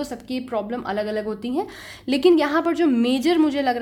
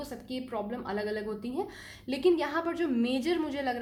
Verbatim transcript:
सबकी प्रॉब्लम अलग अलग होती हैं, लेकिन यहाँ पर जो मेजर मुझे लग रहा